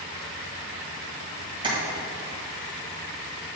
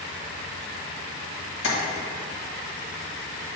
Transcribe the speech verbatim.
(no speech)